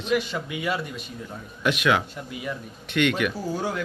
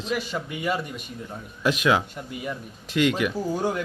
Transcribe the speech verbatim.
ਪੂਰੇ ਛੱਬੀ ਹਜ਼ਾਰ ਦੀ ਵਛੀ ਦੇ ਦਾਂਗੇ। ਅੱਛਾ ਛੱਬੀ ਹਜ਼ਾਰ ਦੀ ਠੀਕ ਹੈ। ਭੂਰ ਹੋਵੇ